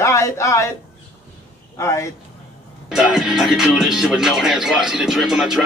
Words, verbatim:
Alright, alright. Alright. I can do this shit with no hands, watching the drip on my drop.